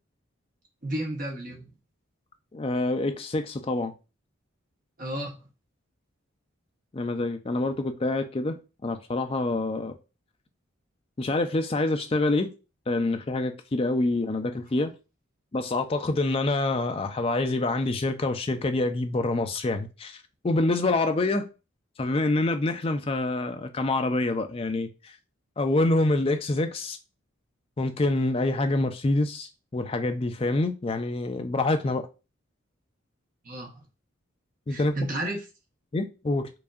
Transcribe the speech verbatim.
بي ام دبليو. آه اكس ستة طبعا. اه يا مزاجك. انا برضو كنت قاعد كده، انا بصراحة مش عارف لسه عايز اشتغل ايه، لان في حاجات كتير قوي انا داخل فيها. بس اعتقد ان انا هبقى عايز يبقى عندي شركة، والشركة دي اجيب بره مصر يعني. وبالنسبة للعربية، فبما اننا بنحلم فكم عربية بقى يعني. اولهم الاكس ستة، ممكن اي حاجة مرسيدس والحاجات دي، فاهمني يعني، براحتنا بقى. اه انت نفسك انت عارف ايه؟ قول.